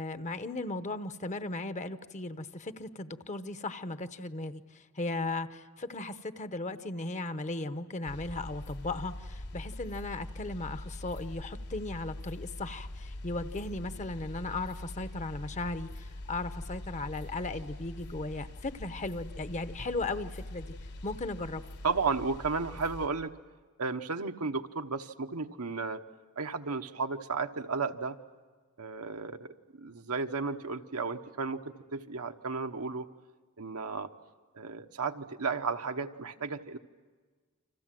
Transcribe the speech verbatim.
مع إن الموضوع مستمر معايا بقى له كتير، بس فكرة الدكتور دي صح ما جاتش في دماغي. هي فكرة حسيتها دلوقتي إن هي عملية ممكن أعملها أو أطبّقها، بحيث إن أنا أتكلم مع أخصائي يحطّني على الطريق الصح، يوجّهني مثلًا إن أنا أعرف أسيطر على مشاعري، أعرف أسيطر على القلق اللي بييجي جوايا. فكرة حلوة د يعني حلوة أوي الفكرة دي، ممكن أجرّبها. طبعًا، وكمان حابب أقول لِك آآ مش لازم يكون دكتور بس، ممكن يكون آه، أي حد من صحابِك. ساعات القلق ده آآ زي زي ما أنتِ قُلتِ أو أنتِ كمان ممكن تتّفقي على الكلام اللي أنا باقوله، إن آآ ساعات بتقلقي على حاجات محتاجة تقلقي